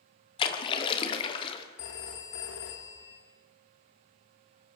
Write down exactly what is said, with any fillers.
(no speech)